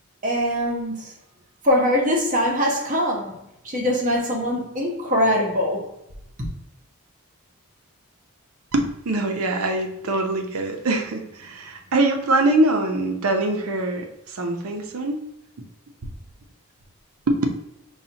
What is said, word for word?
And for her, this time has come. She just met someone incredible. No, yeah, I totally get it. Are you planning on telling her something soon?